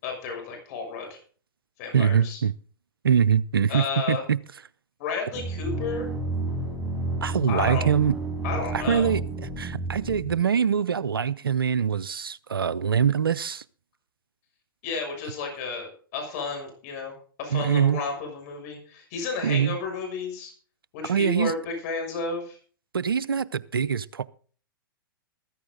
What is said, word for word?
up there with like Paul Rudd vampires. Mm-hmm. uh, Bradley Cooper. I like I him. I don't know. I really, I think the main movie I liked him in was uh, Limitless. Yeah, which is like a a fun, you know, a fun mm-hmm. little romp of a movie. He's in the Hangover mm-hmm. movies, which oh, people yeah, are big fans of. But he's not the biggest part.